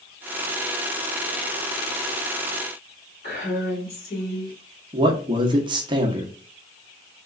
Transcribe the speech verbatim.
Currency. What was its standard?